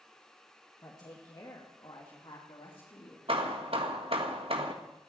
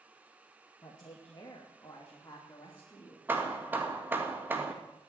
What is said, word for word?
But take care, or I shall have to rescue you.